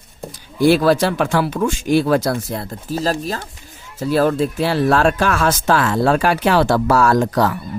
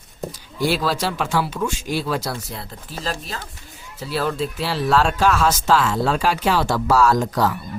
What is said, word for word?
एक वचन प्रथम पुरुष एक वचन से आता, ती लग गया। चलिए और देखते हैं, लड़का हंसता है। लड़का क्या होता है? बालका।